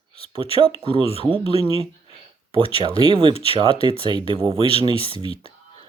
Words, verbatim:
Спочатку розгублені почали вивчати цей дивовижний світ.